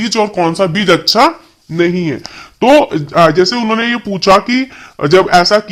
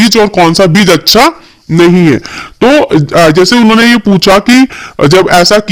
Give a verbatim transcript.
बीज और कौन सा बीज अच्छा नहीं है। तो जैसे उन्होंने ये पूछा कि जब ऐसा